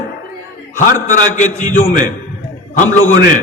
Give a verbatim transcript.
हर तरह के चीजों में हम लोगों ने